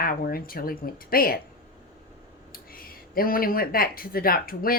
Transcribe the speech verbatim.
hour until he went to bed. Then when he went back to the doctor Wednesday,